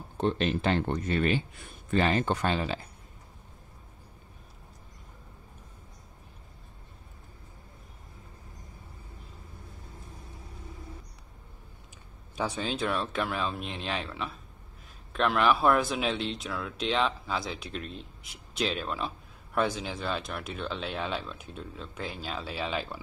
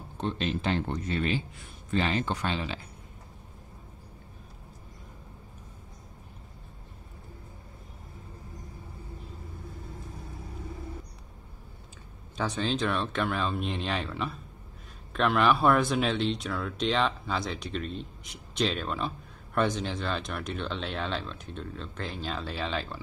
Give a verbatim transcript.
ကိုအိမ်တိုင်ကိုရွေးပြီးပြီးရင် confine လုပ်လိုက်ဒါဆိုရင်ကျွန်တော်ကင်မရာကိုမြင်နေရပြီပေါ့နော်ကင်မရာ horizontally ကျွန်တော်တို့one fifty ဒီဂရီကျဲတယ်ပေါ့နော် horizontal ဆိုတာကျွန်တော်ဒီလိုအလဲရလိုက်ပေါ့ဒီလိုလိုဘယ်ညာအလဲရလိုက်ပေါ့